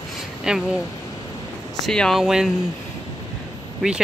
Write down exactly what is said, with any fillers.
And we'll see y'all when we can.